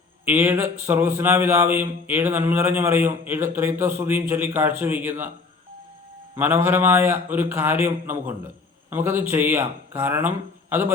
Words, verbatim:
ഏഴ് സർവസ്നാപിതാവയും ഏഴ് നന്മ നിറഞ്ഞ മറിയും ഏഴ് ത്രൈത്വസ്തുതിയും ചൊല്ലി കാഴ്ചവെക്കുന്ന മനോഹരമായ ഒരു കാര്യം നമുക്കുണ്ട്. നമുക്കത് ചെയ്യാം. കാരണം അത്